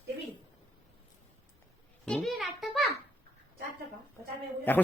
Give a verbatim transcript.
table টেবিলে আটটা পা চারটা পা চার